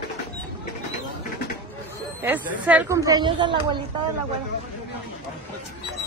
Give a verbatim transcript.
Es el cumpleaños de la abuelita de la abuela.